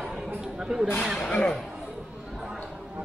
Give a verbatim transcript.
Tapi udangnya